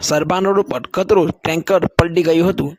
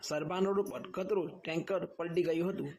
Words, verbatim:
સરબાનોનું પણ કતરું ટેન્કર પલટી ગયું હતું।